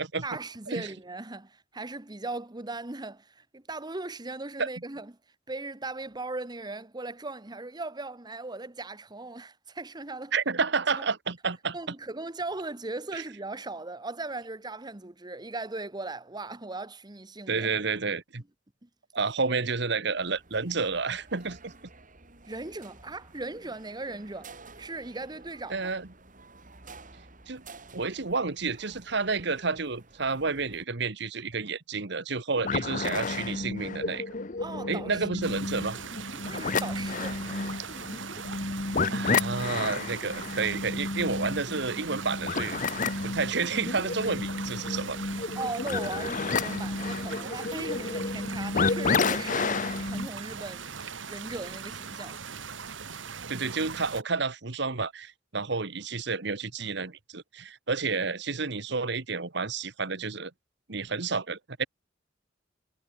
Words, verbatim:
大世界里面还是比较孤单的，大多数时间都是那个背着大背包儿的那个人过来撞你一下，说要不要买我的甲虫？再剩下的供可供交互的角色是比较少的，然后再不然就是诈骗组织一概队过来，哇，我要取你性对命。对对对，啊，后面就是那个忍忍者了。忍者啊，忍者哪个忍者？是一概队队长吗？呃，就我已经忘记了，就是他那个，他就他外面有一个面具，就一个眼睛的，就后来一直想要取你性命的那个。哦，诶，导师，那个不是忍者吗？导师。啊，那个可以可以，因因为我玩的是英文版的，所以不太确定它的中文名字是什么。哦，那我玩的是日本版的，可能它翻译成有点偏差，但确实也是传统日本忍者的那个形象。对对，就是他，我看他服装嘛，然后也其实也没有去记忆那名字，而且其实你说了一点我蛮喜欢的，就是你很少跟